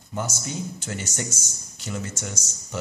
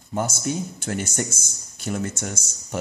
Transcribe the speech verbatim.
must be twenty-six kilometers per